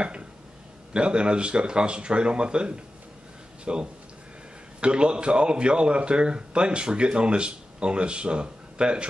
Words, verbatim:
Now then, I just got to concentrate on my food. So, good luck to all of y'all out there. Thanks for getting on this on this uh, fat